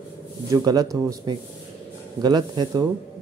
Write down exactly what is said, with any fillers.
जो गलत हो उसमें गलत है तो